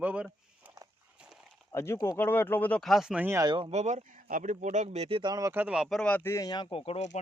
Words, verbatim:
બરાબર. હજુ કોકડવો એટલો બધો ખાસ નહીં આવ્યો. બરાબર. આપણી પ્રોડક્ટ બે થી ત્રણ વખત વાપરવાથી અહીંયા કોકડવો પણ